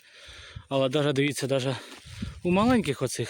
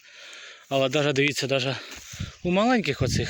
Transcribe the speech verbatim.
Але навіть дивіться, навіть у маленьких оцих